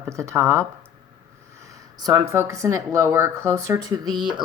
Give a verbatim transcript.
at the top. So I'm focusing it lower, closer to the